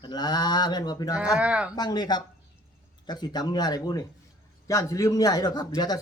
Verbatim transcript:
กันลาแม่นบ่พี่น้องครับฟังเลยครับจักสิจำเนี่ยได้บ่นี่ย่านสิลืมเนี่ยอีกแล้วครับเหลือแต่